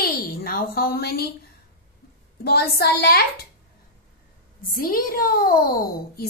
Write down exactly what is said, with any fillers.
Now how many balls are left? Zero. Is